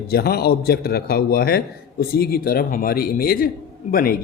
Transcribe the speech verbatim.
जहाँ ऑब्जेक्ट रखा हुआ है उसी की तरफ हमारी इमेज बनेगी।